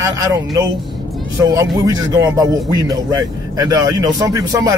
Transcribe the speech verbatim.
I, I don't know. So I'm, we just going by what we know, right? And, uh, you know, some people, somebody